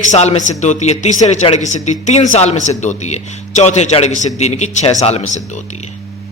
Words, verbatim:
एक साल में सिद्ध होती है, तीसरे चरण की सिद्धि तीन साल में सिद्ध होती है, चौथे चरण की सिद्धि इनकी छह साल में सिद्ध होती है।